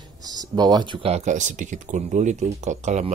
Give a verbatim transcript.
bawah juga agak sedikit gundul, itu kelemahan